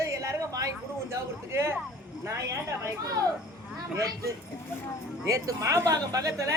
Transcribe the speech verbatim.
எல்லாருக்கும் வாங்கி கொடு உன் ஜாபத்துக்கு நான் ஏன்டா வாங்கி கொடுக்கணும் நேத்து நேத்து மாம்பாக்கம் பக்கத்துல